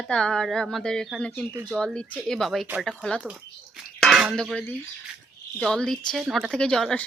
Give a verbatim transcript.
আর আমাদের এখানে কিন্তু জল দিচ্ছে। এ বাবা, এই কলটা খোলা তো, বন্ধ করে দিই। জল দিচ্ছে, নটা থেকে জল আসে।